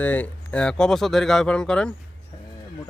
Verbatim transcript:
ক বছর ধরে গাভী পালন করেন?